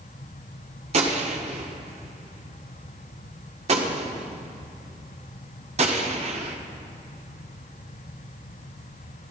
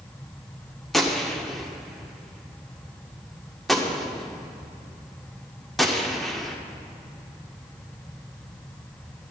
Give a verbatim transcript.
(no speech)